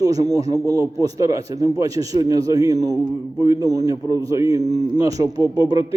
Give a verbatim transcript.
теж можна було постаратися. Тим паче, сьогодні загинув повідомлення про загин нашого побратима.